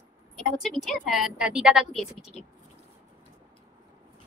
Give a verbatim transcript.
এটা হচ্ছে মিঠে, দিদা দাদু দিয়েছে মিঠিকে।